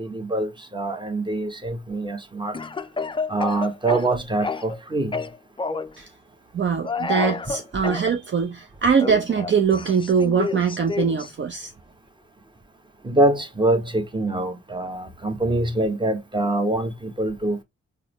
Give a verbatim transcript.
L E D bulbs, uh, and they sent me a smart uh, thermostat for free. Wow, that's uh, helpful. I'll definitely look into what my company offers. That's worth checking out. Uh, companies like that uh, want people to